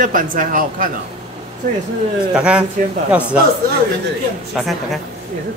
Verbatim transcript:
这板材好好看哦，这也是打开，要死啊！二十二元的片，打开打开，也是。